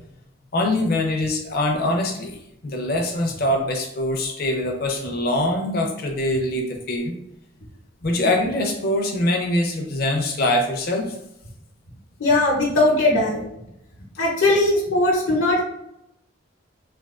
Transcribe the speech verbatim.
Only when it is earned honestly. The lessons taught by sports stay with a person long after they leave the field. Would you agree that sports in many ways represents life itself? Yeah, without a doubt. Actually, sports do not